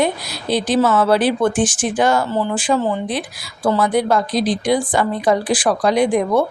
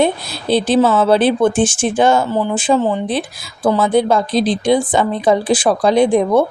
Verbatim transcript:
এটি মামাবাড়ির প্রতিষ্ঠিতা মনসা মন্দির। তোমাদের বাকি ডিটেলস আমি কালকে সকালে দেবো।